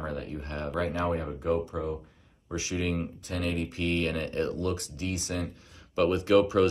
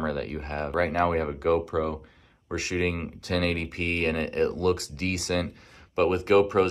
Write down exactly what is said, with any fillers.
that you have. Right now we have a GoPro. We're shooting ten eighty p and it, it looks decent, but with GoPros